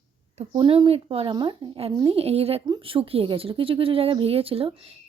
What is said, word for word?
তো পনেরো মিনিট পর আমার এমনি এইরকম শুকিয়ে গেছিলো, কিছু কিছু জায়গায় ভেঙেছিলো